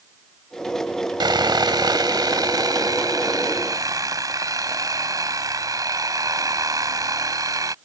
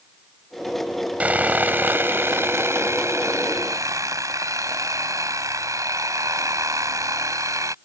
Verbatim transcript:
(no speech)